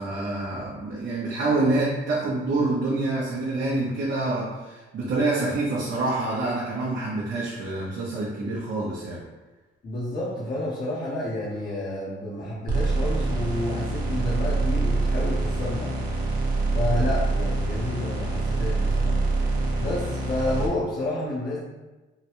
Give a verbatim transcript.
ف يعني بتحاول ان هي تاخد دور دنيا سمير غانم كده بطريقه سخيفه الصراحه. لا انا كمان ما حبيتهاش في مسلسل الكبير خالص يعني. بالظبط. فانا بصراحه لا يعني آه، ما حبيتهاش خالص، وحسيت ان دمها تقيل وبتحاول تكسرها. فلا يعني فاهمني، ما ما حسيتهاش بصراحه. بس فهو بصراحه من الناس